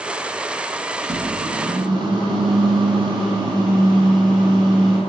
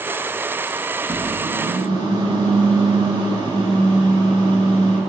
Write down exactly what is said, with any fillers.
(no speech)